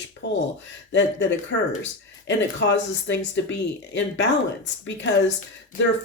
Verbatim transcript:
pull that, that occurs. And it causes things to be imbalanced because they're